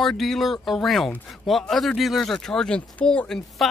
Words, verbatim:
car dealer around, while other dealers are charging four and five